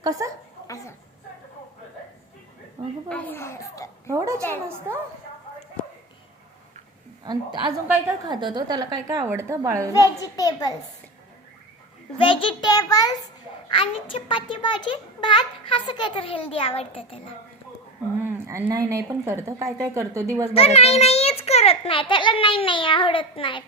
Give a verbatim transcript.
कसं असं एवढं छान असतं. आणि अजून काय काय खात होतो? त्याला काय काय आवडतं बाळाला? व्हेजिटेबल्स व्हेजिटेबल्स आणि चपाती भाजी भात असं काय तर हेल्दी आवडतं त्याला. हम्म आणि नाही नाही पण करतो. काय काय करतो दिवसभर? नाही नाहीच करत नाही त्याला. नाही नाही आवडत नाही.